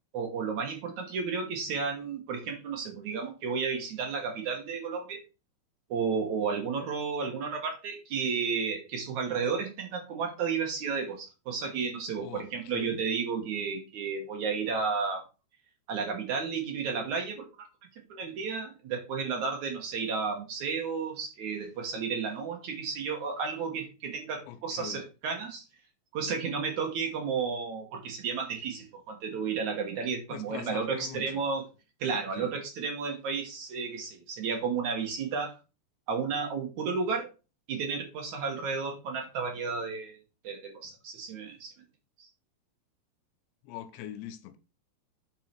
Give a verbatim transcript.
o, o lo más importante yo creo que sean, por ejemplo, no sé, pues digamos que voy a visitar la capital de Colombia o, o algún otro, alguna otra parte, que, que sus alrededores tengan como esta diversidad de cosas. Cosa que, no sé, pues, por ejemplo, yo te digo que, que voy a ir a, a la capital y quiero ir a la playa, por ejemplo, en el día, después en la tarde, no sé, ir a museos, eh, después salir en la noche, qué sé yo, algo que, que tenga cosas Ok. cercanas, cosa que no me toque como, porque sería más difícil, pues, ponte tú ir a la capital y después moverme al otro Desplazarte mucho. extremo, claro, al otro extremo del país, eh, qué sé yo, sería como una visita a, una, a un puro lugar y tener cosas alrededor con harta variedad de, de, de cosas, no sé si me, si me entiendes. Ok, listo.